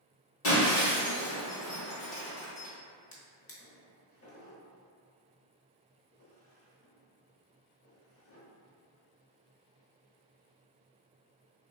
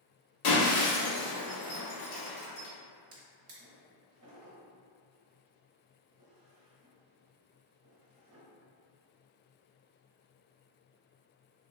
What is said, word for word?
(no speech)